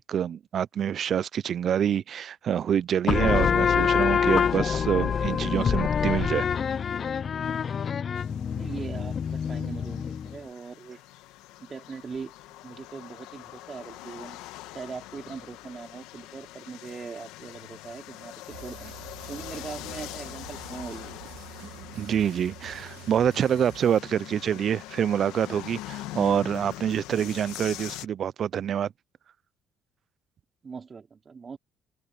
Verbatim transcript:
एक आत्मविश्वास की चिंगारी अ, हुई जली है और मैं सोच रहा हूँ कि अब बस अ, इन चीज़ों से मुक्ति मिल जाए। ये आपका साइन मुझे उम्मीद है और डेफिनेटली मुझे तो बहुत ही भरोसा है आपके जीवन। शायद आपको इतना भरोसा ना हो खुद पर पर मुझे आपके ज़्यादा भरोसा है कि हाँ इसको छोड़ दें, क्योंकि मेरे पास में ऐसे एग्जांपल हैं ऑलरेडी। जी, जी। बहुत अच्छा लगा आपसे बात करके। चलिए फिर मुलाकात होगी और आपने जिस तरह की जानकारी दी उसके लिए बहुत-बहुत धन्यवाद। Most welcome sir, most